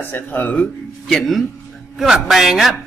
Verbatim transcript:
sẽ thử chỉnh cái mặt bàn á